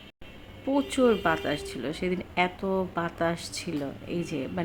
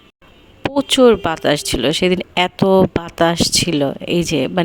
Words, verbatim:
প্রচুর বাতাস ছিল সেদিন, এত বাতাস ছিল। এই যে